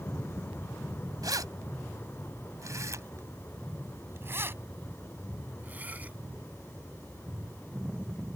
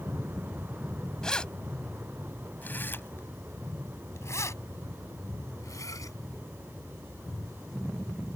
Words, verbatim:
(no speech)